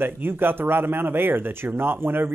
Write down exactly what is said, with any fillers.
that you've got the right amount of air, that you're not, whenever